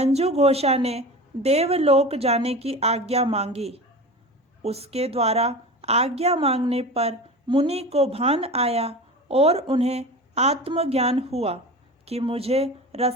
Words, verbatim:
अंजू घोषा ने देवलोक जाने की आज्ञा मांगी। उसके द्वारा आज्ञा मांगने पर मुनि को भान आया और उन्हें आत्मज्ञान हुआ कि मुझे रस